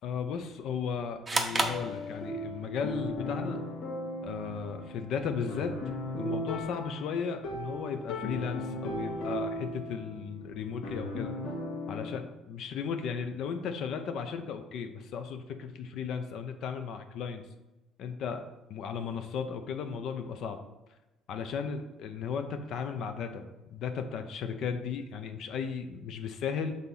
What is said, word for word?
آه بُص، هو هاقول لك يعني المجال بتاعنا آآ في الdata بالذات الموضوع صعب شوية إن هو يبقى freelance أو يبقى حتّة الremotely أو كده، علشان مش remotely يعني لو أنت شغّال تبع شركة أوكي، بس أقصد فكرة الfreelance أو إن أنت تتعامل مع clients أنت م على منصات أو كده الموضوع بيبقى صعب، علشان ال إن هو أنت بتتعامل مع data الdata بتاعة الشركات دي يعني مش أي مش بالساهل